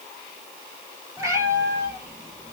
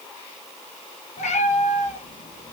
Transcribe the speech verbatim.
(no speech)